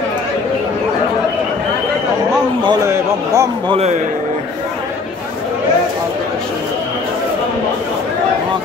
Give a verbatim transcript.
Bam भोले बम बम भोले।